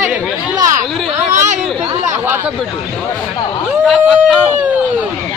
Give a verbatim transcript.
WhatsApp పెట్టు.